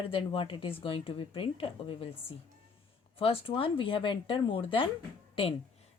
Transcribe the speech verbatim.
then what it is going to be print, we will see. First one, we have entered more than ten.